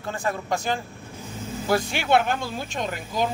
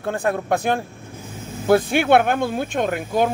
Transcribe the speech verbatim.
con esa agrupación, pues sí guardamos mucho rencor.